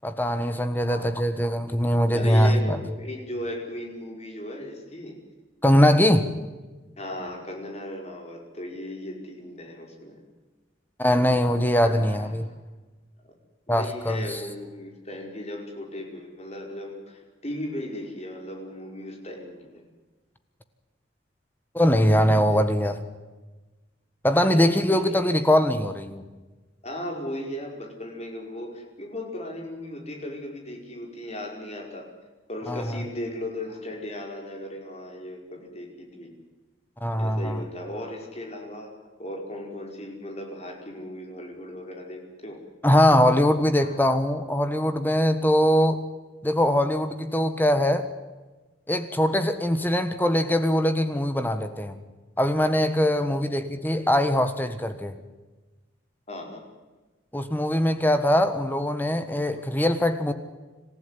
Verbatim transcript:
पता नहीं, संजय दत्त अजय देवगन की नहीं, मुझे अरे ध्यान ये नहीं आता। क्वीन जो है, क्वीन मूवी जो है जिसकी। कंगना की। हाँ, कंगना रनावत, तो ये ये तीन है उसमें। अ, नहीं, मुझे याद नहीं आ रही। नहीं है रास्कल्स। वो मूवी उस टाइम की, जब छोटे पे मतलब जब टीवी पे ही देखी है, मतलब वो मूवी उस टाइम की है। तो नहीं जाना है वो वाली यार। पता नहीं, देखी भी होगी तभी रिकॉल नहीं हो रही है। हाँ वो ही है, बचपन में कि वो, क्योंकि बहुत पुरानी मूवी होती है, कभी कभी देखी होती है, याद नहीं आता। पर उसका हाँ सीन देख लो तो इंस्टेंट याद आ जाएगा, अरे हाँ ये कभी देखी थी। हाँ हाँ ऐसा ही हाँ। होता है। और इसके अलावा और कौन कौन सी मतलब बाहर की मूवीज हॉलीवुड वगैरह देखते हो? हाँ, हॉलीवुड भी देखता हूँ। हॉलीवुड में तो देखो, हॉलीवुड की तो क्या है, एक छोटे से इंसिडेंट को लेके भी वो लोग एक मूवी बना लेते हैं। अभी मैंने एक मूवी देखी थी, आई हॉस्टेज करके। हाँ हाँ। उस मूवी में क्या था, उन लोगों ने एक रियल फैक्ट